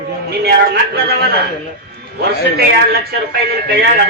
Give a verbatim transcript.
ನೀನ್ ಎರಡು ನಾಲ್ಕು ವರ್ಷಕ್ಕೆ ಎರಡು ಲಕ್ಷ ರೂಪಾಯಿ ನಿನ್ ಕೈಯಾಗ